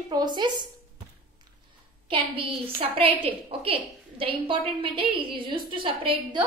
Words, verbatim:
process can be separated. Okay, the important method is used to separate the